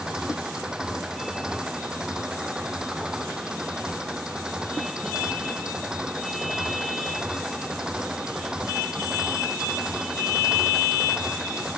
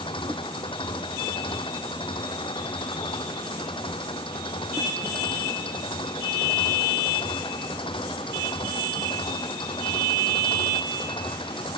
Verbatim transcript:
(no speech)